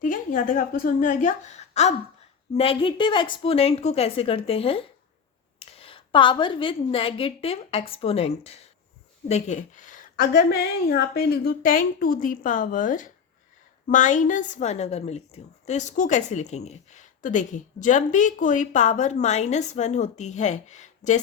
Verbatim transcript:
ठीक है, यहाँ तक आपको समझ में आ गया। अब नेगेटिव एक्सपोनेंट को कैसे करते हैं, पावर विद नेगेटिव एक्सपोनेंट। देखिए अगर मैं यहाँ पे लिख दूँ ten to the power minus one, अगर मैं लिखती हूँ तो इसको कैसे लिखेंगे, तो देखिए जब भी कोई पावर माइनस वन होती है, जैसे